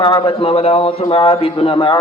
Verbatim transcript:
عبدنا ولا عبدنا مع